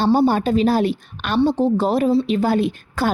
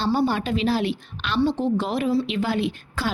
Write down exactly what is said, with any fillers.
అమ్మ మాట వినాలి, అమ్మకు గౌరవం ఇవ్వాలి.